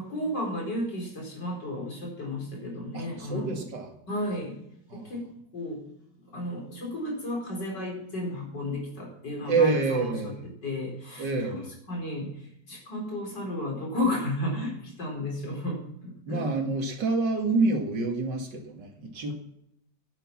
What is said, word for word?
花崗岩が隆起した島とはおっしゃってましたけどあ、ね、あそうですの、か。はい。で、結あ構、あの、植物は風が全部運んできたっていうのはガイドさんはおっしゃってえて、え確ええかに鹿と猿はどこから来たんでしょう。まあ、あの、鹿は海を泳ぎますけどね、一